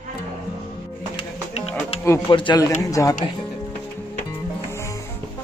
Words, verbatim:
ऊपर चल रहे हैं जहाँ पे